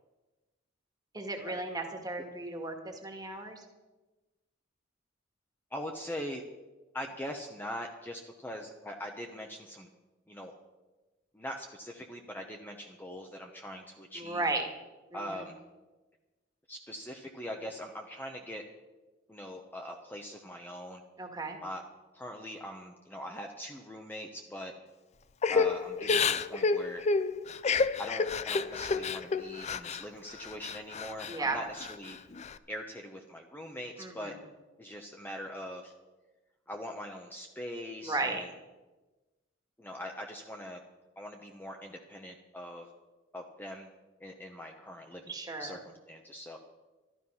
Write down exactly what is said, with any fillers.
Is it really necessary for you to work this many hours? I would say, I guess not, just because I, I did mention some, you know, not specifically, but I did mention goals that I'm trying to achieve. Right. Um, Mhm. Specifically, I guess I'm I'm trying to get, you know, a, a place of my own. Okay. Uh, Currently, I'm, you know, I have two roommates, but uh, I'm getting to a point where I don't I don't necessarily want to be in this living situation anymore. I'm Yeah. not necessarily irritated with my roommates, but Mm-mm. it's just a matter of I want my own space, Right. and you know, I, I just want to I want to be more independent of of them in, in my current living Sure. circumstances. So